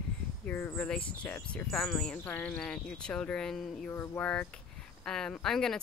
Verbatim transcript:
your relationships, your family environment, your children, your work. Um, I'm going to